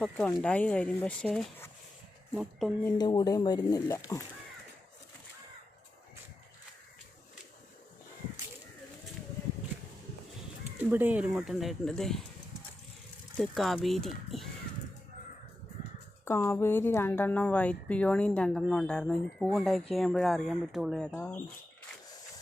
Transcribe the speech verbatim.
ഒക്കെ ഉണ്ടായി കാര്യം, പക്ഷേ മുട്ടൊന്നിൻ്റെ കൂടെയും വരുന്നില്ല. ഇവിടെ ഒരു മുട്ട ഉണ്ടായിട്ടുണ്ട്. ഇത് കാവേരി കാവേരി രണ്ടെണ്ണം, വൈറ്റ് പിയോണിയും രണ്ടെണ്ണം ഉണ്ടായിരുന്നു. ഇനി പൂ ഉണ്ടാക്കി കഴിയുമ്പോഴേ അറിയാൻ പറ്റുള്ളൂ ഏതാ.